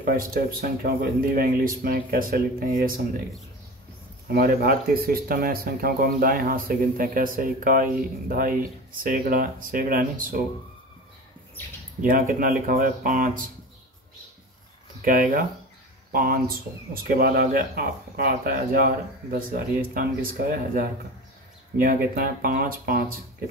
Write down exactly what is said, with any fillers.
By step संख्याओं को हिंदी व इंग्लिश में कैसे लिखते हैं ये समझेंगे। हमारे भारतीय सिस्टम में संख्याओं को हम दाएं हाथ से गिनते हैं। कैसे? इकाई, दहाई, सैकड़ा, सैकड़ा यानी सौ। यहाँ कितना लिखा हुआ है? पाँच, तो क्या आएगा? पाँच सौ। उसके बाद आगे आपका आता है हजार, दस हजार। ये स्थान किसका है? हजार का। यहाँ कितना है? पाँच, पाँच